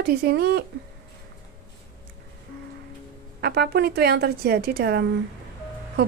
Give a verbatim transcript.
di sini apapun itu yang terjadi dalam